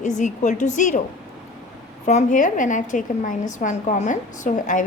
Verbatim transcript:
is equal to zero. From here, when I have taken minus one common, so I